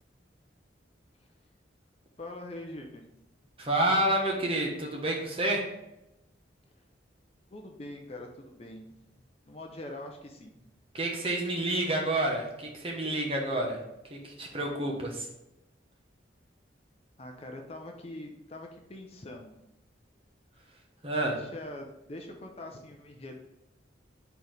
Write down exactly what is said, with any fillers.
Fala, Regipe. Fala, meu querido, tudo bem com você? Tudo bem, cara, tudo bem. No modo geral, acho que sim. O que que vocês me ligam agora? O que que você me liga agora? O que que te preocupas? Ah, cara, eu tava aqui, tava aqui pensando. Ah, Deixa, deixa eu contar assim o enredo.